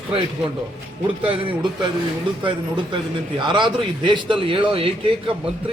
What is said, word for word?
ಇಟ್ಕೊಂಡು ಹುಡುಕ್ತಾ ಇದೀನಿ ಹುಡುಕ್ತಾ ಇದೀನಿ ಹುಡುಕ್ತಾ ಇದೀನಿ ಹುಡುಕ್ತಾ ಇದೀನಿ ಅಂತ ಯಾರಾದ್ರೂ ಈ ದೇಶದಲ್ಲಿ ಹೇಳೋ ಏಕೈಕ ಮಂತ್ರಿ